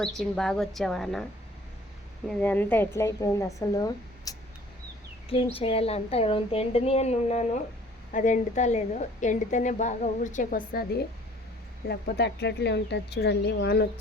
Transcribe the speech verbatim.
వచ్చింది, బాగా వచ్చావాన. అదంతా ఎట్లయిపోయింది అసలు, క్లీన్ చేయాలంతా. కొంత ఎండుని అని ఉన్నాను, అది ఎండుతా లేదు. ఎండితేనే బాగా ఊడ్చేకి వస్తుంది, లేకపోతే అట్లట్లే ఉంటుంది. చూడండి వాన వచ్చి